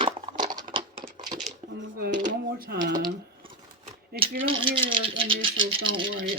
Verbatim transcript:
I'm going to go one more time. If you don't hear your initials, don't worry.